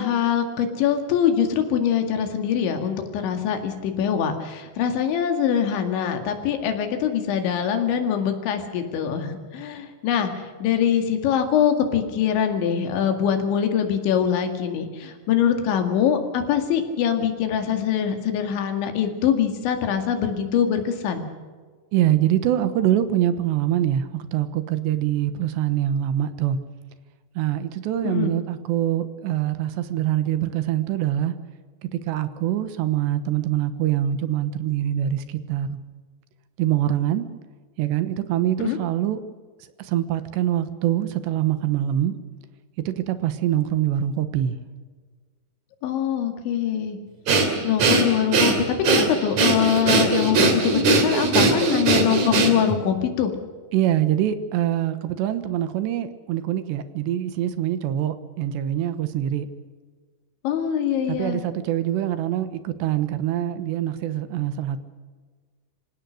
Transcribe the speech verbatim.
Hal kecil tuh justru punya cara sendiri ya untuk terasa istimewa. Rasanya sederhana, tapi efeknya tuh bisa dalam dan membekas gitu. Nah, dari situ aku kepikiran deh, eee, buat ngulik lebih jauh lagi nih. Menurut kamu, apa sih yang bikin rasa seder sederhana itu bisa terasa begitu berkesan? Iya, jadi tuh aku dulu punya pengalaman ya, waktu aku kerja di perusahaan yang lama tuh. Nah, itu tuh yang Mhm. menurut aku, eee, rasa sederhana jadi berkesan itu adalah ketika aku sama teman-teman aku yang cuman terdiri dari sekitar lima orangan, ya kan, itu kami itu Mhm. selalu se sempatkan waktu setelah makan malam, itu kita pasti nongkrong di warung kopi. Oh, oke. Nongkrong di warung kopi, tapi kenapa tuh, eee, yang membuat itu berkesan apa? Kan hanya nongkrong di warung kopi tuh. Iya, jadi, eee, kebetulan teman aku nih unik-unik ya, jadi isinya semuanya cowok, yang ceweknya aku sendiri. Oh, iya Tapi ada iya. satu cewek juga yang kadang-kadang ikutan karena dia naksir, eee, salah